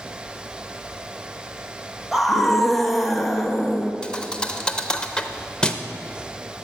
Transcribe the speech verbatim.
(no speech)